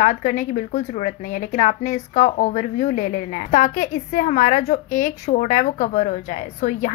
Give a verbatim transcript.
याद करने की बिल्कुल ज़रूरत नहीं है, लेकिन आपने इसका ओवरव्यू ले लेना है ताकि इससे हमारा जो एक शॉट है वो कवर हो जाए। सो यहाँ